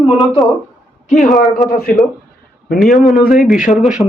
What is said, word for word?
মূলত কি হওয়ার কথা ছিল, নিয়ম অনুযায়ী বিসর্গ